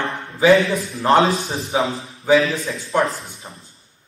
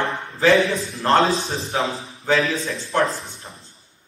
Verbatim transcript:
various knowledge systems, various expert systems.